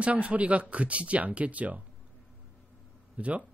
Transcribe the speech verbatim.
항상 소리가 그치지 않겠죠. 그죠?